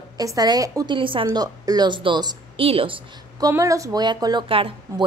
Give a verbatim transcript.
estaré utilizando los dos hilos. ¿Cómo los voy a colocar? Bueno,